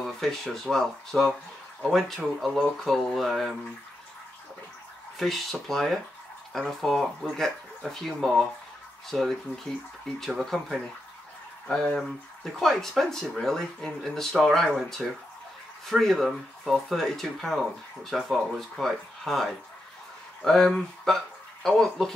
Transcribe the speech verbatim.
the fish as well. So I went to a local um, fish supplier and I thought we'll get a few more so they can keep each other company. Um, they're quite expensive really in, in the store I went to. Three of them for thirty-two pounds, which I thought was quite high. Um, but I wasn't looking